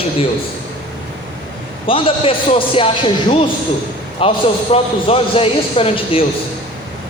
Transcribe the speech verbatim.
Deus. Quando a pessoa se acha justo aos seus próprios olhos, é isso perante Deus.